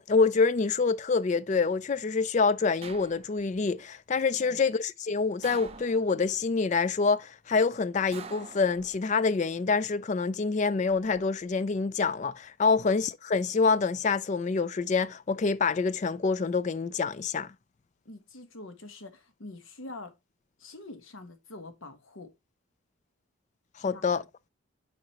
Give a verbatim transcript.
我觉得你说的特别对，我确实是需要转移我的注意力，但是其实这个事情我在对于我的心理来说，还有很大一部分其他的原因，但是可能今天没有太多时间给你讲了，然后很希很希望等下次我们有时间，我可以把这个全过程都给你讲一下。你记住，就是你需要心理上的自我保护。好的。